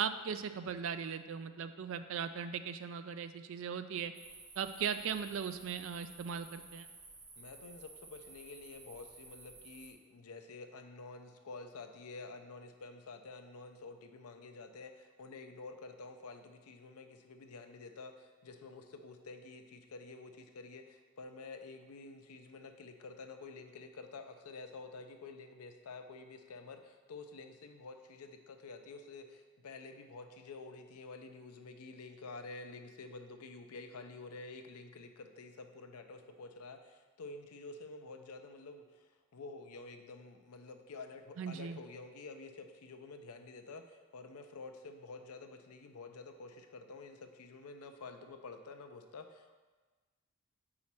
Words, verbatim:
आप कैसे खबरदारी लेते हो? मतलब टू फैक्टर ऑथेंटिकेशन वगैरह ऐसी चीज़ें होती है, तो आप क्या-क्या मतलब उसमें अ, इस्तेमाल करते हैं? मैं तो इन सबसे बचने के लिए बहुत सी मतलब कि जैसे अननोन्स कॉल्स आती है, अननोन स्पैम्स आते हैं, अननोन्स ओटीपी माँगे जाते हैं, उन्हें इग्नोर करता हूँ, फालतू की चीज़ में मैं किसी पे भी ध्यान नहीं देता, जिसमें मुझसे पूछते हैं कि ये चीज़ करिए, वो चीज़ करिए, पर मैं एक भी इन चीज़ में ना क्लिक करता, ना कोई लिंक क्लिक करता। अक्सर ऐसा होता है कि कोई लिंक भेजता है, कोई भी स्कैमर, तो उस लिंक से भी बहुत चीज़ें दिक्कत हो जाती है। उससे पहले भी बहुत चीज़ें हो रही थी ये वाली न्यूज़ में कि लिंक आ रहे हैं, लिंक से बंदों के यूपीआई खाली हो रहे हैं, एक लिंक क्लिक करते ही सब पूरा डाटा उस पे पहुँच रहा है। तो इन चीज़ों से मैं बहुत ज़्यादा मतलब वो हो गया हूँ एकदम, मतलब कि अलर्ट हाँ जी। अलर्ट हो गया हूँ कि अब ये सब चीज़ों को मैं ध्यान नहीं देता और मैं फ्रॉड से बहुत ज़्यादा बचने की बहुत ज़्यादा कोशिश करता हूँ। इन सब चीज़ों में ना फालतू में पड़ता, ना घुसता।